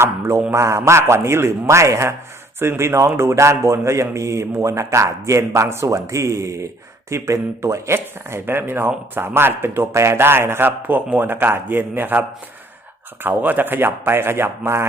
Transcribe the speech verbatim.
ต่ำลงมามากกว่านี้หรือไม่ฮะซึ่งพี่น้องดูด้านบนก็ยังมีมวลอากาศเย็นบางส่วนที่ที่เป็นตัว H เห็นไหมพี่น้องสามารถเป็นตัวแปรได้นะครับพวกมวลอากาศเย็นเนี่ยครับเขาก็จะขยับไปขยับมา